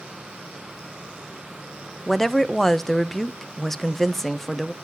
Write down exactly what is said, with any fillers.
Whatever it was, the rebuke was convincing for the